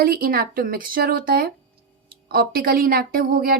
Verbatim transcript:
inactive mixture होता है, optically inactive हो गया